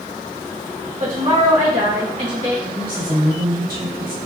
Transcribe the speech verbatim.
But tomorrow I die, and today... This is a moving picture.